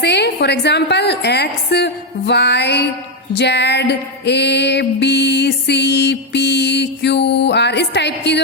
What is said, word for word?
Say for example X, Y, Z, A, B, C, P, Q, R इस type की जो